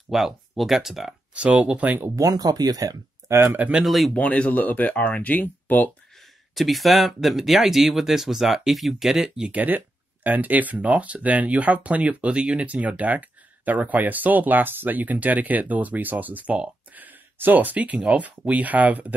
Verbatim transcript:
Well, we'll get to that. So we're playing one copy of him. Um, admittedly, one is a little bit R N G, but to be fair, the, the idea with this was that if you get it, you get it. And if not, then you have plenty of other units in your deck that require Soul Blasts that you can dedicate those resources for. So, speaking of, we have the